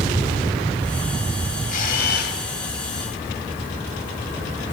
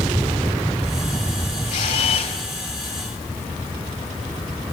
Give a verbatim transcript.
(no speech)